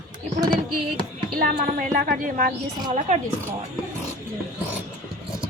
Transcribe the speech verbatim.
ఇప్పుడు దీనికి ఇలా మనం ఎలా కట్ చే మార్క్ చేసామో అలా కట్ చేసుకోవాలి.